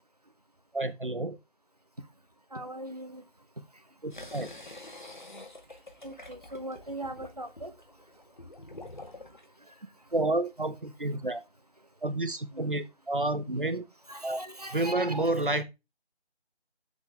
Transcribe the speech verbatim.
Hi, hello. How are you? Good, fine. Okay, so what is our topic? So our topic is that of this system is are men, uh, women more like